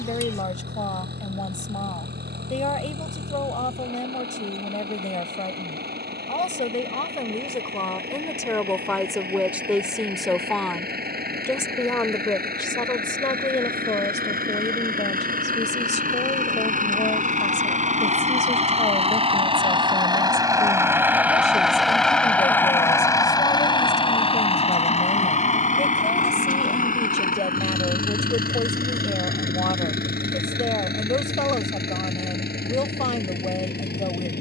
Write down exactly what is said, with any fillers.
very large claw and one small. They are able to throw off a limb or two whenever they are frightened. Also, they often lose a claw in the terrible fights of which they seem so fond. Just beyond the bridge, settled snugly in a forest of waving branches, we see storied old walled castle, with Caesar's tower lifting itself from a mass of green, bushes, and even great walls, swallowing these tiny things by the million. They clear the sea and beach of dead matter, which would poison the air and water. It's there, and those fellows have gone in. We'll find the way and go in.